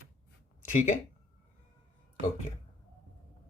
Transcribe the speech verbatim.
ठीक है, ओके।